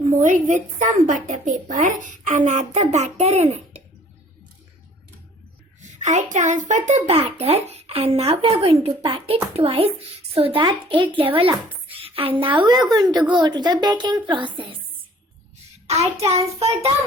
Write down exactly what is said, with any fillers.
mold with some butter paper and add the batter in it. I transfer the batter and now we are going to pat it twice so that it level ups. And now we are going to go to the baking process. I transfer the